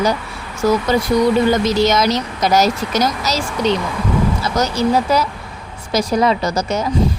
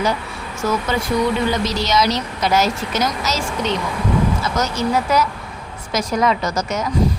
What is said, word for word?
നല്ല സൂപ്പർ ചൂടുള്ള ബിരിയാണിയും കടായി ചിക്കനും ഐസ്ക്രീമും. അപ്പോൾ ഇന്നത്തെ സ്പെഷ്യലാട്ടോ ഇതൊക്കെ.